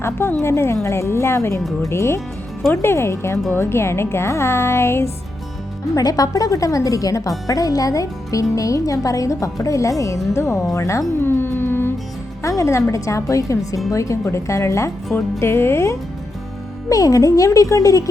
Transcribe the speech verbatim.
അപ്പോൾ അങ്ങനെ ഞങ്ങളെല്ലാവരും കൂടി ഫുഡ് കഴിക്കാൻ പോവുകയാണ് ഗായ്സ്. നമ്മുടെ പപ്പടക്കുട്ടൻ വന്നിരിക്കുകയാണ്. പപ്പടം ഇല്ലാതെ പിന്നെയും ഞാൻ പറയുന്നു, പപ്പടം ഇല്ലാതെ എന്ത് ഓണം. അങ്ങനെ നമ്മുടെ ചാപ്പോയ്ക്കും സിംബോയ്ക്കും കൊടുക്കാനുള്ള ഫുഡ് അങ്ങനെ ഞെവിടിക്കൊണ്ടിരിക്കുക.